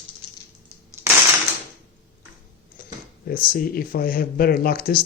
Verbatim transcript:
Let's see if I have better luck this